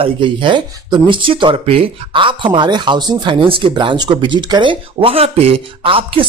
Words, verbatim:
आई गई है तो निश्चित तौर पे आप हमारे हाउसिंग फाइनेंस के ब्रांच को विजिट करें। वहां पे आपके